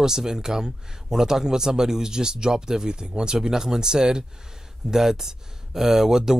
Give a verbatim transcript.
source of income. We're not talking about somebody who's just dropped everything. Once Rabbi Nachman said that uh, what the